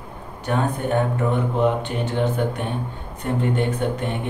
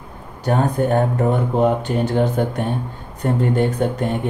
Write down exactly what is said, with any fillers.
जहाँ से app drawer को आप चेंज कर सकते हैं। सिंपली देख सकते हैं कि